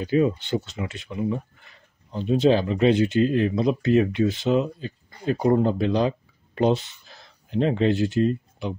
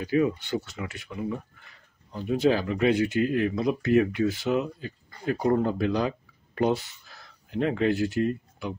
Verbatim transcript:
त्यो सोकस नोटिस भनौँ न, जुन चाहिँ हाम्रो ग्रेजुटी मतलब पिएफ ड्युज छ एक करोड नब्बे लाख प्लस होइन, ग्रेजुटी